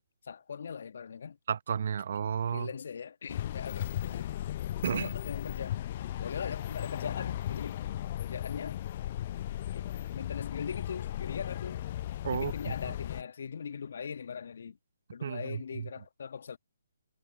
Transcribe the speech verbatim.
subkonnya lah ibaratnya kan. Subkonnya, oh. Freelance ya, ya. Kerja, boleh lah ya, ada kerjaan, jadi kerjaannya maintenance building itu sendirian nanti. Oh. Timnya ada timnya, timnya di gedung lain, ibaratnya di gedung hmm. lain di Telkomsel.